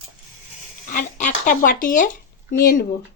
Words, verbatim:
আর একটা বাটিয়ে নিয়ে নেব।